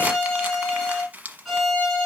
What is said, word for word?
(no speech)